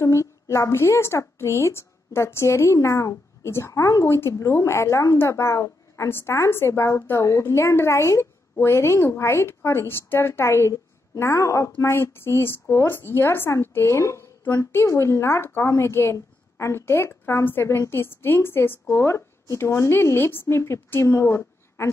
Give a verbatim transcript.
to me, loveliest of trees, the cherry now is hung with bloom along the bough, and stands about the woodland ride, wearing white for Easter tide. Now of my three scores years and ten, twenty will not come again, and take from seventy springs a score, it only leaves me fifty more.